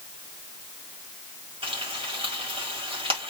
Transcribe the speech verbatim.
(no speech)